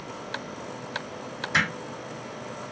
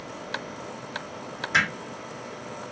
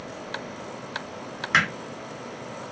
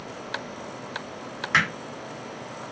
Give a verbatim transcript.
(no speech)